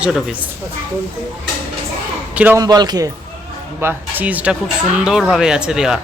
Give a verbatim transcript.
ছোট পিস কিরকম বল খেয়ে বাহ চিজটা খুব সুন্দরভাবে আছে দেওয়া